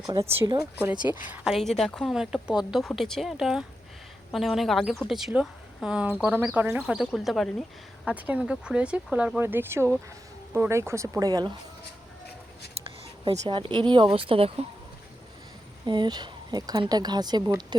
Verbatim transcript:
করার ছিল করেছি। আর এই যে দেখো আমার একটা পদ্ম ফুটেছে, এটা মানে অনেক আগে ফুটেছিল, গরমের কারণে হয়তো খুলতে পারিনি। আজকে আমি ওকে খুলেছি, খোলার পরে দেখছি ও পুরোটাই খসে পড়ে গেল হয়েছে। আর এরই অবস্থা দেখো, এর এখানটা ঘাসে ভর্তি।